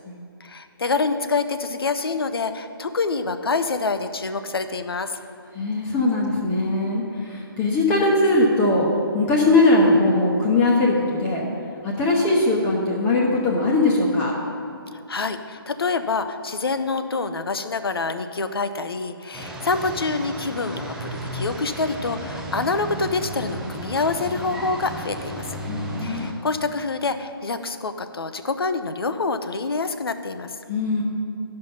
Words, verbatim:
手軽に使えて続けやすいので、特に若い世代で注目されています。えー、そうなんですね。デジタルツールと昔ながらの方法を組み合わせることで、新しい習慣って生まれることもあるんでしょうか？はい。例えば、自然の音を流しながら日記を書いたり、散歩中に気分をアプリで記憶したりと、アナログとデジタルの組み合わせる方法が増えています。こうした工夫でリラックス効果と自己管理の両方を取り入れやすくなっています。うん。